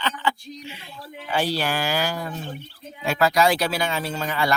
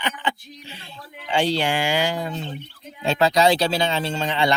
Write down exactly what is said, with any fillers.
Ayan. Nagpakain kami ng aming mga alam.